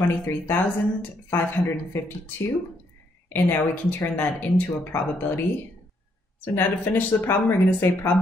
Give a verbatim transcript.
twenty-three thousand five hundred fifty-two. And now we can turn that into a probability. So now to finish the problem, we're going to say probability